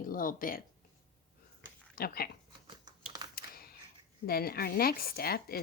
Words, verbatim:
a little bit. Okay. Then our next step is